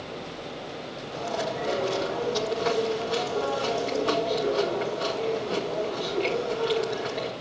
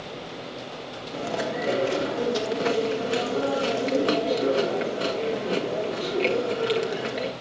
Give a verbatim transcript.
(no speech)